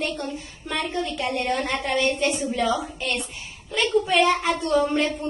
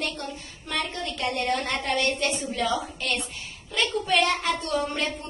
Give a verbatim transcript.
con Marco Di Calderón a través de su blog es recupera a tu hombre punto com.